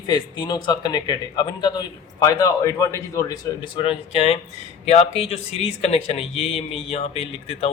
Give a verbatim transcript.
Face तीनों के साथ कनेक्टेड है। अब इनका तो फ़ायदा एडवांटेजेस और डिसएडवांटेज क्या है कि आपकी जो सीरीज़ कनेक्शन है, ये मैं यहाँ पे लिख देता हूँ